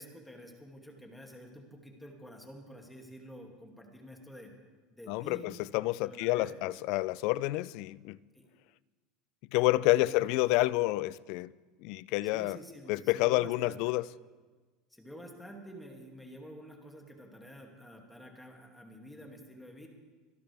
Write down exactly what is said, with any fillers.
Te agradezco mucho que me hayas abierto un poquito el corazón, por así decirlo, compartirme esto de de No, hombre, pues, ti, estamos de aquí a verdad las que as a las órdenes y y y y qué bueno que haya servido de algo, este, y que Sí, haya sí, sirv despejado sirvió algunas bastante. dudas. Sirvió bastante y me y me llevo algunas cosas que trataré de adap adaptar acá a a mi vida, a mi estilo de vida.